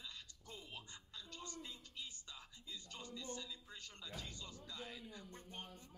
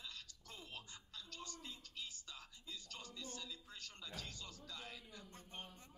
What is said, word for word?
let go and just think Easter is just a celebration that Jesus died. We want